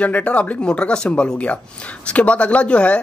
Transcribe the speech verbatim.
Generator oblique motor का symbol हो गया। उसके बाद अगला जो है